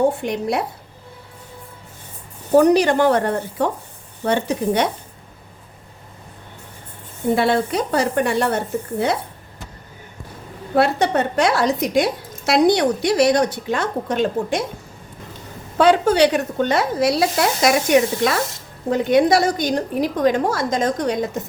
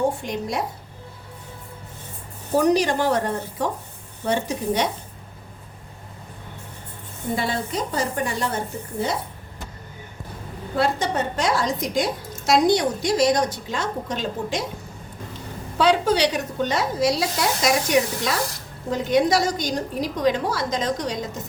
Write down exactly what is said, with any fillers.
Low ஃப்ளேமில் பொன்னிறமாக வர வரைக்கும் வறுத்துக்குங்க. இந்த அளவுக்கு பருப்பை நல்லா வறுத்துக்குங்க. வறுத்த பருப்பை அழுத்திட்டு தண்ணியை ஊற்றி வேக வச்சுக்கலாம். குக்கரில் போட்டு பருப்பு வேகிறதுக்குள்ளே வெல்லத்தை கரைச்சி எடுத்துக்கலாம். உங்களுக்கு எந்த அளவுக்கு இனி இனிப்பு வேணுமோ அந்த அளவுக்கு வெல்லத்தை